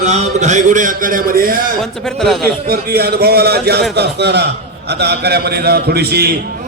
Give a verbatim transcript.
लांब धायगुडे आखाड्यामध्ये स्पर्धी अनुभवाला जास्त असणारा आता आखाड्यामध्ये थोडीशी